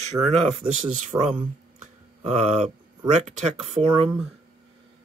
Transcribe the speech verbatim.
Sure enough, this is from uh, RecTech Forum